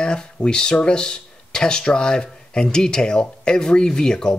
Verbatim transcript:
We service, test drive, and detail every vehicle